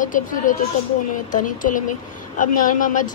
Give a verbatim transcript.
जब सूरत तब रोने में नहीं चले मैं अब मैं और मामा